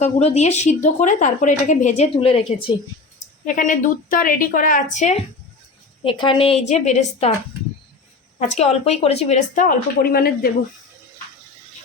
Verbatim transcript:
লঙ্কা গুঁড়ো দিয়ে সিদ্ধ করে তারপরে এটাকে ভেজে তুলে রেখেছি। এখানে দুধটা রেডি করা আছে। এখানে এই যে বেরেস্তা, আজকে অল্পই করেছি বেরেস্তা, অল্প পরিমাণের দেব।